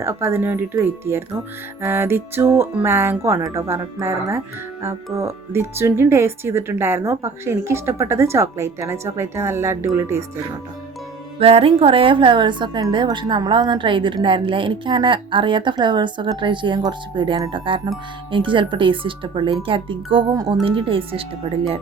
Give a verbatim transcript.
അപ്പോൾ അതിന് വേണ്ടിയിട്ട് വെയിറ്റ് ചെയ്യായിരുന്നു. ദിച്ചു മാംഗോ ആണ് കേട്ടോ പറഞ്ഞിട്ടുണ്ടായിരുന്നത്. അപ്പോൾ ദിച്ചുവിൻ്റെയും ടേസ്റ്റ് ചെയ്തിട്ടുണ്ടായിരുന്നു. പക്ഷേ എനിക്ക് ഇഷ്ടപ്പെട്ടത് ചോക്ലേറ്റാണ്. ചോക്ലേറ്റ് നല്ല അടിപൊളി ടേസ്റ്റ് ആയിരുന്നു കേട്ടോ. വേറെയും കുറേ ഫ്ലേവേഴ്സൊക്കെ ഉണ്ട്, പക്ഷെ നമ്മളതൊന്നും ട്രൈ ചെയ്തിട്ടുണ്ടായിരുന്നില്ല. എനിക്കങ്ങനെ അറിയാത്ത ഫ്ലേവേഴ്സൊക്കെ ട്രൈ ചെയ്യാൻ കുറച്ച് പേടിയാണ് കേട്ടോ. കാരണം എനിക്ക് ചിലപ്പോൾ ടേസ്റ്റ് ഇഷ്ടപ്പെടില്ല. എനിക്ക് അധികവും ഒന്നിൻ്റെയും ടേസ്റ്റ് ഇഷ്ടപ്പെടില്ല.